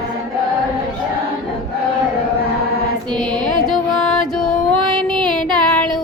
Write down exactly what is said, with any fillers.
દર્શન કરવા સેજ